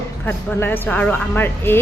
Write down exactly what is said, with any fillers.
ভাত বনাই আছোঁ আৰু আমাৰ এই